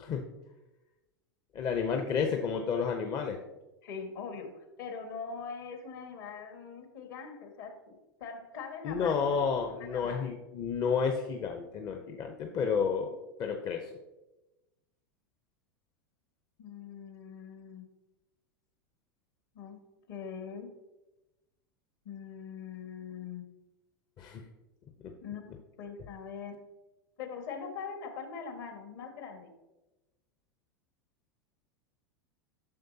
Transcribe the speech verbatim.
El animal crece como todos los animales. Sí, obvio. Pero no es un animal gigante, o sea, o sea, cabe en la mano. No, Una no es, mano. gi- no es gigante, no es gigante, pero, pero crece. Mm, ok. Mm, no, pues a ver. Pero, o sea, no cabe en la palma de la mano, es más grande.